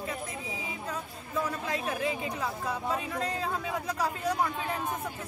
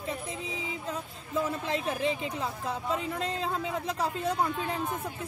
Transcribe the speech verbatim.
कहते भी loan apply कर रहे हैं एक एक लाख का, पर इन्होंने हमें मतलब काफ़ी ज़्यादा कॉन्फिडेंस से सबके